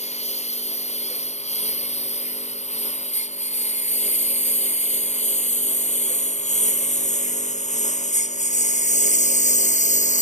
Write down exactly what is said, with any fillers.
(no speech)